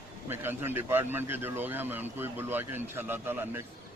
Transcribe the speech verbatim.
मैं concern department के जो लोग हैं मैं उनको भी बुलवा के इंशाअल्लाह ताला नेक्स्ट